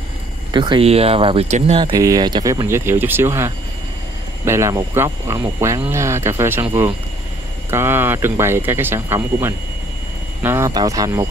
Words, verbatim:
Trước khi vào việc chính thì cho phép mình giới thiệu chút xíu ha. Đây là một góc ở một quán cà phê sân vườn, có trưng bày các cái sản phẩm của mình. Nó tạo thành một